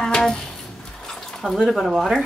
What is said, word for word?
Add a little bit of water.